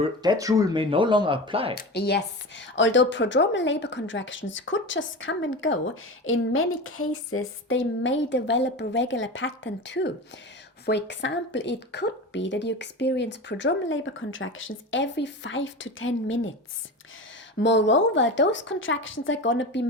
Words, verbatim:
That rule may no longer apply. Yes, although prodromal labor contractions could just come and go, in many cases they may develop a regular pattern too. For example, it could be that you experience prodromal labor contractions every five to ten minutes. Moreover, those contractions are going to be